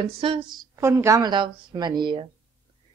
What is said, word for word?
Een zus van Gammeldau's manier.